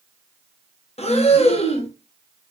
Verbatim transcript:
(no speech)